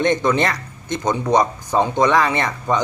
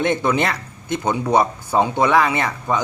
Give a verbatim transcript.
เลขตัวเนี้ยที่ผลบวกสองตัวล่างเนี่ยว่า